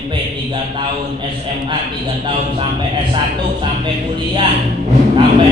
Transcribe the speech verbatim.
tiga tahun, S M A tiga tahun, sampai S satu, sampai kuliah, sampai